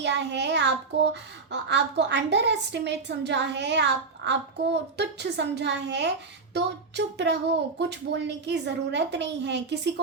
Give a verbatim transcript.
किया है, आपको आपको अंडर एस्टिमेट समझा है, आप आपको तुच्छ समझा है, तो चुप रहो, कुछ बोलने की ज़रूरत नहीं है। किसी को